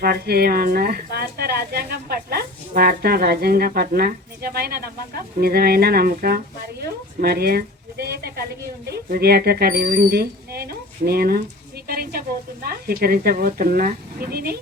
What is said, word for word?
పరిచయం భారత రాజ్యాంగం పట్ల భారత రాజ్యాంగం పట్ల నిజమైన నమ్మకం నిజమైన నమ్మకం మరియు మరియు విధేయత కలిగి ఉండి విధేయత కలిగి ఉండి నేను నేను స్వీకరించబోతున్నా స్వీకరించబోతున్నా విధిని